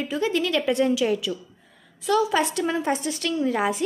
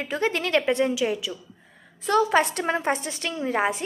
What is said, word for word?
టూగా దీన్ని రిప్రజెంట్ చేయొచ్చు. సో ఫస్ట్ మనం ఫస్ట్ స్ట్రింగ్ని రాసి